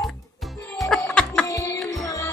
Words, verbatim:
(no speech)